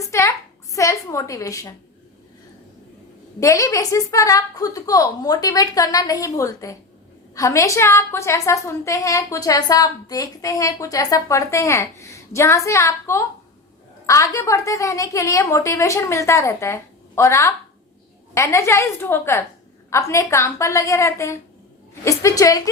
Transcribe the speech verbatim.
Step self motivation. Daily basis पर आप खुद को मोटिवेट करना नहीं भूलते। हमेशा आप कुछ ऐसा सुनते हैं, कुछ ऐसा आप देखते हैं, कुछ ऐसा पढ़ते हैं जहां से आपको आगे बढ़ते रहने के लिए मोटिवेशन मिलता रहता है और आप एनर्जाइज्ड होकर अपने काम पर लगे रहते हैं। स्पिरिचुअलिटी